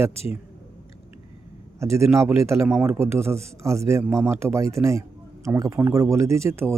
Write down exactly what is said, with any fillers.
যাচ্ছি। আর যদি না বলি তাহলে মামার উপর দোষ আসবে, মামা তো বাড়িতে নেই, আমাকে ফোন করে বলে দিয়েছে তো